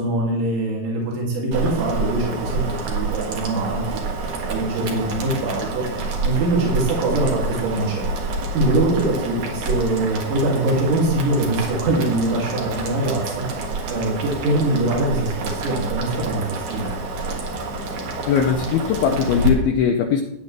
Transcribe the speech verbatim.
nelle, nelle potenzialità di farlo, io cerco sempre di dare una mano a leggere il mio fatto, e invece questa cosa la fatto con non c'è. Quindi volevo chiederti se puoi dare qualche consiglio, che questo è quello di lasciare una ragazza eh, per, per migliorare questa situazione, per questa situazione. Allora, innanzitutto parto col dirti che capisco